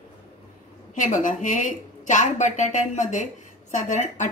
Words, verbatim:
हे बघा, हे चार बटाट्यांमध्ये साधारण